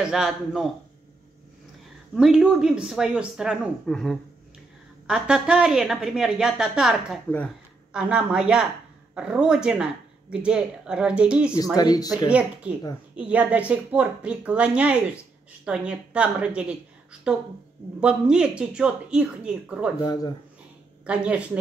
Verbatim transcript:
заодно. Мы любим свою страну. Угу. А Татария, например, я татарка, да. Она моя родина, где родились мои предки. Да. И я до сих пор преклоняюсь, что они там родились, что во мне течет ихняя кровь. Да, да. Конечно.